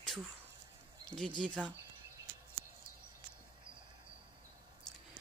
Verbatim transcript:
tout du divin.